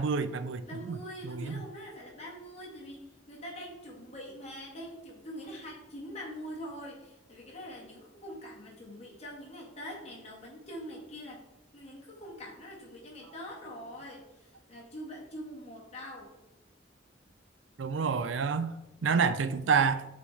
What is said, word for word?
mươi ba mươi ba mươi tôi nghĩ là hôm đó là phải là ba mươi, tại vì người ta đang chuẩn bị mà, đang chuẩn tôi nghĩ là hai mươi chín ba mươi thôi. Tại vì cái đó là những khung cảnh mà chuẩn bị cho những ngày Tết này, nấu bánh chưng này kia, là những cái khung cảnh đó là chuẩn bị cho ngày Tết rồi, là chưa vẫn chưa mùng một đâu. Đúng rồi á, nó làm cho chúng ta